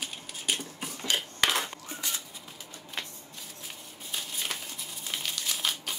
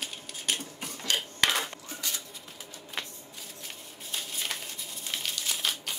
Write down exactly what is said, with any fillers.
(no speech)